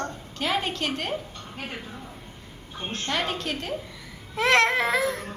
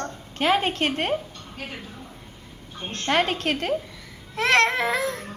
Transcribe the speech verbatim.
Nerede kedi? Nerede kedi?